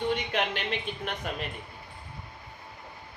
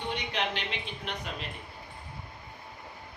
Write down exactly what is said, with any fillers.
पूरी करने में कितना समय लेगा?